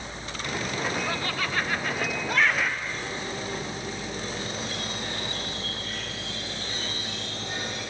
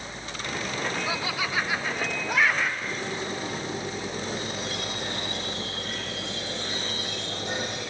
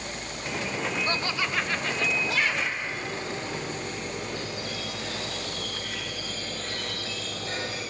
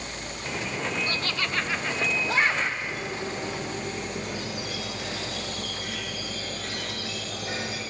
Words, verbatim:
(no speech)